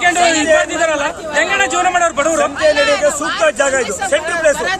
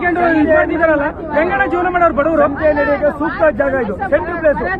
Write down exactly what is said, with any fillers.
ಹೆಂಗಣ್ಣ ಜೀವನ ಮಾಡೋರು ಬಡವರು ಸೂಕ್ತ ಜಾಗ ಇದು ಸೆಂಟ್ರಲ್ ಪ್ಲೇಸ್